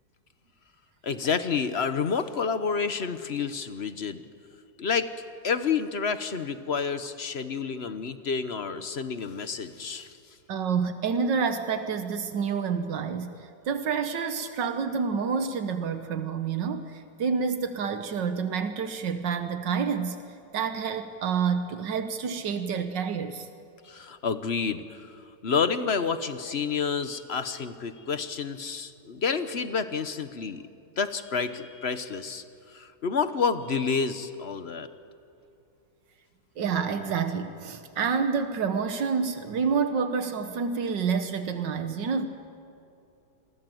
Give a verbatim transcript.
Exactly. A remote collaboration feels rigid. Like every interaction requires scheduling a meeting or sending a message. Oh, another aspect is this new employees. The freshers struggle the most in the work from home, you know. They miss the culture, the mentorship, and the guidance that help uh, to, helps to shape their careers. Agreed. Learning by watching seniors, asking quick questions, getting feedback instantly, that's bright, priceless. Remote work delays all that. Yeah, exactly. And the promotions, remote workers often feel less recognized, you know.